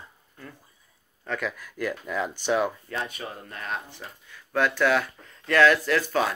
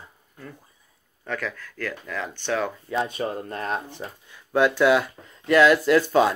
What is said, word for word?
Hmm? Okay, yeah, and so yeah, I showed them that. So, but uh, yeah, it's it's fun.